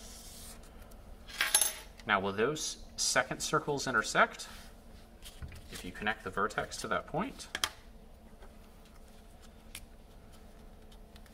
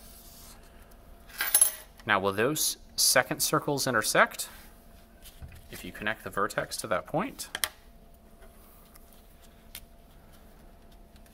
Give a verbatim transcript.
Now, will those second circles intersect? If you connect the vertex to that point.